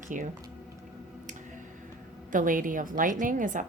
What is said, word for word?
Thank you. The Lady of Lightning is up